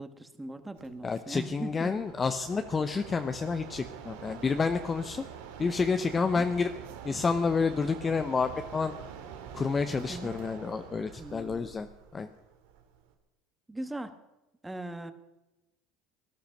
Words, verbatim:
olabilirsin bu arada, haberin olsun. Ya çekingen aslında konuşurken mesela hiç çekinmem. Yani biri benimle konuşsun, bir şekilde çekemem. Ben girip insanla böyle durduk yere muhabbet falan kurmaya çalışmıyorum yani öyle tiplerle, o yüzden. Aynen. Güzel. Ee,